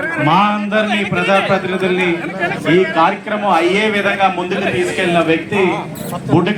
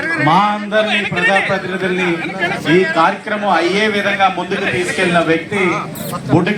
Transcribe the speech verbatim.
మా అందరినీ ప్రజాప్రతినిధుల్ని ఈ కార్యక్రమం అయ్యే విధంగా ముందుకు తీసుకెళ్లిన వ్యక్తి